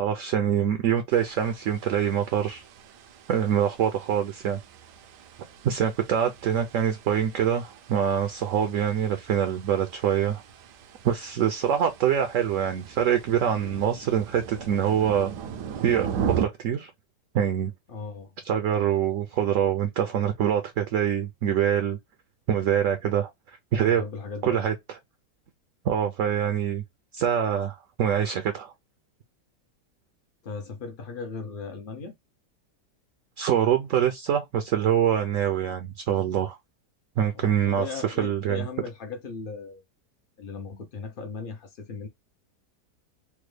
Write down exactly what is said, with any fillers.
معرفش يعني، يوم تلاقي شمس يوم تلاقي مطر، ملخبطة خالص يعني. بس يعني كنت قعدت هناك يعني أسبوعين كده مع الصحاب، يعني لفينا البلد شوية. بس الصراحة الطبيعة حلوة يعني، فرق كبير عن مصر من حتة إن هو فيه خضرة كتير يعني، اه. شجر وخضرة، وأنت أصلا راكب القطر كده تلاقي جبال ومزارع كده، تلاقيها بحب في الحاجات دي كل أصلا. حتة. اه فيعني ساعة منعشة كده. انت سافرت حاجة غير ألمانيا؟ في أوروبا لسه، بس اللي هو ناوي يعني إن شاء الله ممكن اه، طب مع ايه الصيف ايه ايه الجاي أهم كده. الحاجات اللي, اللي لما كنت هناك في ألمانيا حسيت ان انت